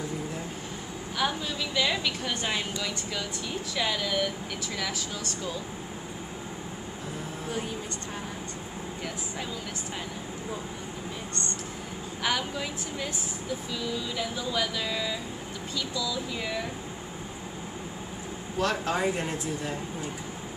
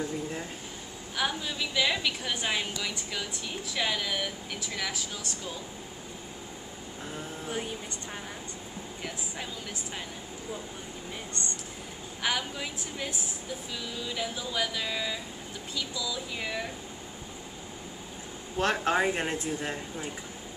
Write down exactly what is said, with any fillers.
Moving there? I'm moving there because I'm going to go teach at an international school. Uh, will you miss Thailand? Yes, I will miss Thailand. What will you miss? I'm going to miss the food and the weather, the people here. What are you going to do there? Like,